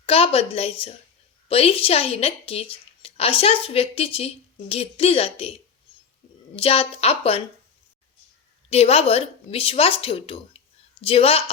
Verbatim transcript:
का बदलायचं? परीक्षा ही नक्कीच अशाच व्यक्तीची घेतली जाते ज्यात आपण देवावर विश्वास ठेवतो. जेव्हा